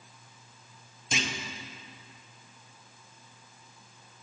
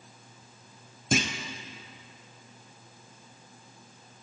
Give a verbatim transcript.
(no speech)